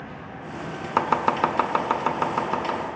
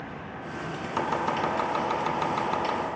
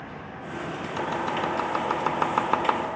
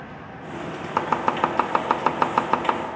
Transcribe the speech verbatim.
(no speech)